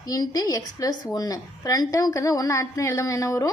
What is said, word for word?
Into X plus ஒன்று. இப்போ ரெண்டு டைமுக்கு ஒன்று ஆட் பண்ணி எழுதாமல் என்ன வரும்?